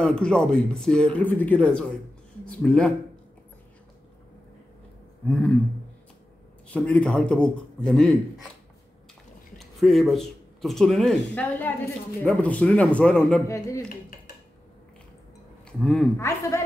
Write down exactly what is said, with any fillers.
مالكوش دعوه بيه، بس غرفتي كده يا سؤال. بسم الله. امم تسلم ايدك يا حبيبه ابوك، جميل. في ايه بس؟ تفصلينيش؟ لا والله اعدلي. لا ما تفصليني يا ام سهيله والنبي. اعدلي. امم عارفه بقى